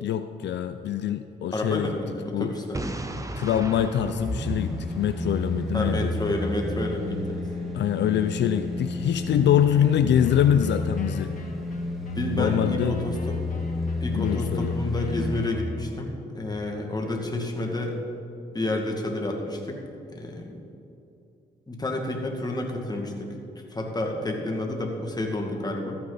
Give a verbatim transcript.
Yok ya, bildiğin o şey. Arabayla mı gittik, otobüsle? Tramvay tarzı bir şeyle gittik. Metro ile miydi? Ha, metro ile, metro ile gittik. Aynen öyle bir şeyle gittik. Hiç de doğru düzgün de gezdiremedi zaten bizi. Ben Normalde... ilk otostop, ilk otostopumda İzmir'e gitmiştim. Ee, orada Çeşme'de bir yerde çadır atmıştık. Ee, bir tane tekne turuna katılmıştık. Hatta teknenin adı da Poseidon'du galiba.